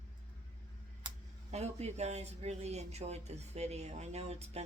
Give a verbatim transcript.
I hope you guys really enjoyed this video. I know it's been